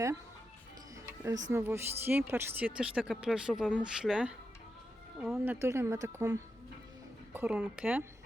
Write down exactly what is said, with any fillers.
Z nowości, patrzcie, też taka plażowa muszle. O, na dole ma taką koronkę.